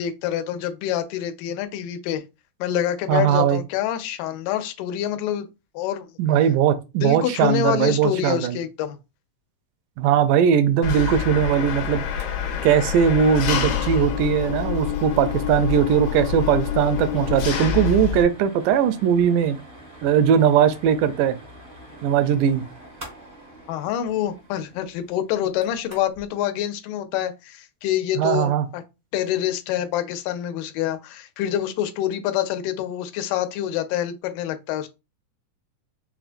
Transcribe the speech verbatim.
देखता रहता हूँ, जब भी आती रहती है ना टीवी पे मैं लगा के हाँ बैठ हाँ जाता भाई। हूँ। क्या शानदार स्टोरी है मतलब, और भाई बहुत दिल बहुत को छूने शानदार वाली भाई, बहुत स्टोरी है उसकी शानदार। एकदम। हाँ भाई एकदम दिल को छूने वाली, मतलब कैसे वो जो बच्ची होती है ना, उसको पाकिस्तान की होती है और वो कैसे वो पाकिस्तान तक पहुंचाते हैं। तुमको वो कैरेक्टर पता है उस मूवी में, अ, जो नवाज प्ले करता है, नवाजुद्दीन। हाँ हाँ, वो रिपोर्टर होता है ना शुरुआत में, तो वो अगेंस्ट में होता है कि ये तो हाँ हाँ हाँ टेररिस्ट है, पाकिस्तान में घुस गया। फिर जब उसको स्टोरी पता चलती है तो वो उसके साथ ही हो जाता है, हेल्प करने लगता है।